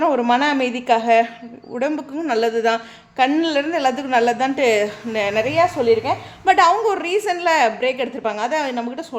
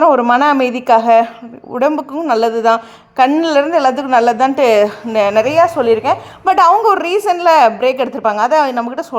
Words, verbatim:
ஒரு மன அமைதிக்காக, உடம்புக்கும் நல்லது தான், கண்ணிலேருந்து எல்லாத்துக்கும் நல்லதுதான்ட்டு நிறையா சொல்லியிருக்கேன். பட் அவங்க ஒரு ரீசனில் பிரேக் எடுத்திருப்பாங்க, அதை நம்மக்கிட்ட சொல்